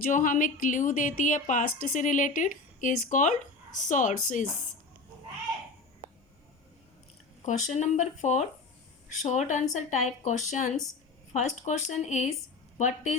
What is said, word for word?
जो हमें क्लू देती है पास्ट से related is called sources. Question number four, short answer type questions. First question is what is